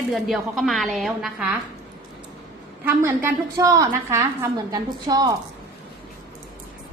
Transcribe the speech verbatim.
เดือนเดียวเขาก็มาแล้วนะคะทำเหมือนกันทุกช่อนะคะทำเหมือนกันทุกช่อ